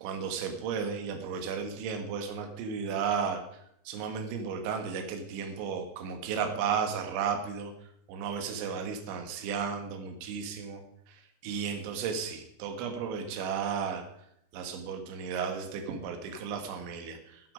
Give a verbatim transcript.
cuando se puede y aprovechar el tiempo es una actividad sumamente importante, ya que el tiempo como quiera pasa rápido, uno a veces se va distanciando muchísimo y entonces sí, toca aprovechar las oportunidades de compartir con la familia.